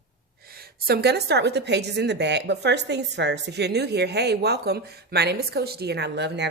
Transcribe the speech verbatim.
So I'm going to start with the pages in the back, but first things first, if you're new here, hey, welcome. My name is Coach D and I love navigating